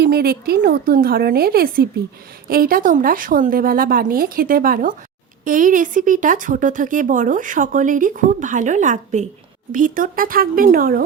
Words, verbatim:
ডিমের একটি নতুন ধরনের রেসিপি। এইটা তোমরা সন্ধেবেলা বানিয়ে খেতে পারো। এই রেসিপিটা ছোট থেকে বড় সকলেরই খুব ভালো লাগবে। ভিতরটা থাকবে নরম